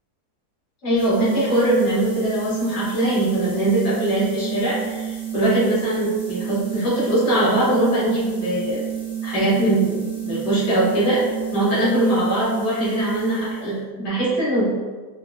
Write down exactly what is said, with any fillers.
أيوه، وكان في حوار بنعمله كده اللي هو اسمه حفلة، يعني كنا بننزل بقى كل العيال في الشارع، والواحد مثلًا بيحط بنحط فلوسنا على بعض ونروح بقى نجيب آه، حاجات من من الكشك أو كده، نقعد بقى ناكل مع بعض، اللي هو إحنا كده عملنا حفلة. باحس إنه